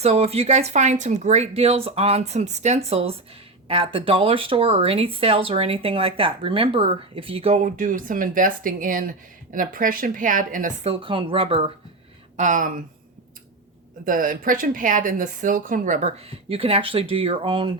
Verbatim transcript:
So if you guys find some great deals on some stencils at the dollar store or any sales or anything like that, remember, if you go do some investing in an impression pad and a silicone rubber, um, the impression pad and the silicone rubber, you can actually do your own